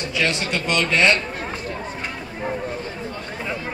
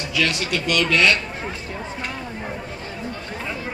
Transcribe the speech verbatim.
Jessica Bodette.